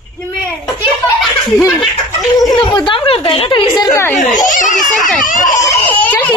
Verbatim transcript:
मुद्दाम करता है ना, तो विसर का चल